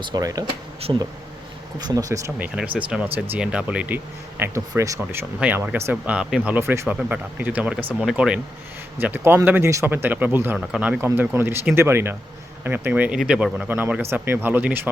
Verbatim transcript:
করা, এটা সুন্দর, খুব সুন্দর সিস্টেম। এখানকার সিস্টেম আছে জিএন ডাবল এইটি, একদম ফ্রেশ কন্ডিশন। ভাই আমার কাছে আপনি ভালো ফ্রেশ পাবেন, বাট আপনি যদি আমার কাছে মনে করেন যে আপনি কম দামে জিনিস পাবেন, তাহলে আপনার ভুল ধারণা, কারণ আমি কম দামে কোনো জিনিস কিনতে পারি না, আমি আপনাকে দিতে পারবো না, কারণ আমার কাছে আপনি ভালো জিনিস